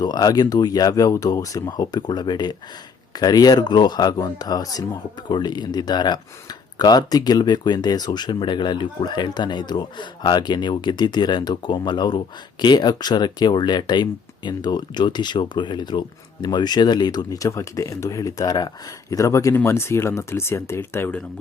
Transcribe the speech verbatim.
ಹಾಗೆಂದು ಯಾವ್ಯಾವುದೋ cinema ಒಪ್ಪಿಕೊಳ್ಳಬೇಡಿ, career grow ಆಗುವಂತಹ cinema ಒಪ್ಪಿಕೊಳ್ಳಿ ಎಂದಿದ್ದಾರೆ. ಕಾರ್ತಿಕ್ ಗೆಲ್ಲಬೇಕು ಎಂದೇ ಸೋಷಿಯಲ್ ಮೀಡಿಯಾಗಳಲ್ಲಿ ಕೂಡ ಹೇಳ್ತಾನೆ ಇದ್ರು. ಹಾಗೆ ನೀವು ಗೆದ್ದಿದ್ದೀರಾ ಎಂದು ಕೋಮಲ್ ಅವರು ಕೆ ಅಕ್ಷರಕ್ಕೆ ಒಳ್ಳೆಯ ಟೈಮ್ ಎಂದು ಜ್ಯೋತಿಷಿ ಒಬ್ಬರು ಹೇಳಿದರು. ನಿಮ್ಮ ವಿಷಯದಲ್ಲಿ ಇದು ನಿಜವಾಗಿದೆ ಎಂದು ಹೇಳಿದ್ದಾರೆ. ಇದರ ಬಗ್ಗೆ ನಿಮ್ಮ ಅನಿಸಿಕೆಗಳನ್ನು ತಿಳಿಸಿ ಅಂತ ಹೇಳ್ತಾ ವಿಡಿಯೋ